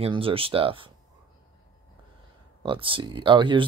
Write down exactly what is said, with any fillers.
or stuff. Let's see. Oh, here's